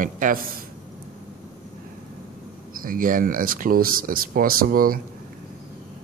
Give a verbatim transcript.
point F, again as close as possible.